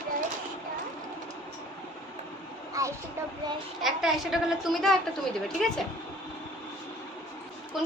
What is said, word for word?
একটা eyeshadow colour তুমি দাও, একটা তুমি দেবে, ঠিক আছে? কোন